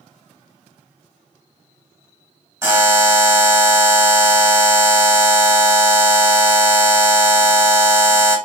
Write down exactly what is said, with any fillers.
(no speech)